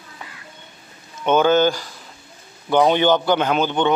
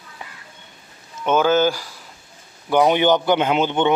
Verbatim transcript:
और गांव जो आपका महमूदपुर